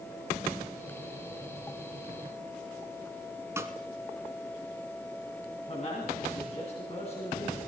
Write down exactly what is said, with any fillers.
A man is just a person who